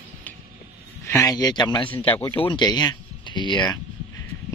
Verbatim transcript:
Hai vợ chồng Lan xin chào cô chú anh chị ha. Thì